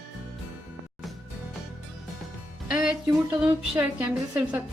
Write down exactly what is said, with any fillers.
Evet, yumurtalama pişerken bize sarımsak